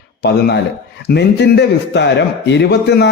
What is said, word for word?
പതിനാല്. നെഞ്ചിന്റെ വിസ്താരം ഇരുപത്തിനാല്